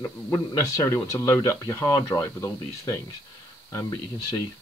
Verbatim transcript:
wouldn't necessarily want to load up your hard drive with all these things, um, but you can see